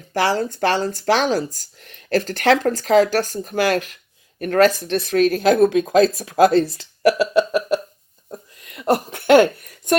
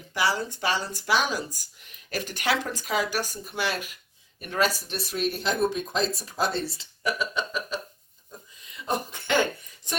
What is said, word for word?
Balance, balance, balance. If the temperance card doesn't come out in the rest of this reading, I would be quite surprised. Okay, so